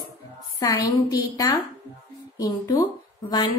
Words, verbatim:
sine theta into one